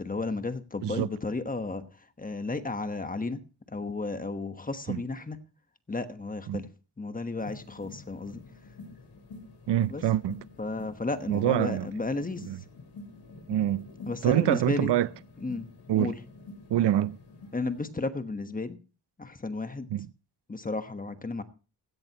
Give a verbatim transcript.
اللي هو لما جت اتطبقت بالظبط. بطريقة آه، لايقة على علينا او او خاصة مم. بينا احنا، لا الموضوع مم. يختلف، الموضوع ليه بقى عشق خاص، فاهم قصدي؟ مم. بس فاهمك. ف... فلا الموضوع موضوع بقى, بقى لذيذ. مم. بس طب انا انت طب بالنسبة انت لي، برأيك. مم، قول. قول. قول يا معلم. انا بيست رابر بالنسبة لي احسن واحد مم. بصراحة، لو هتكلم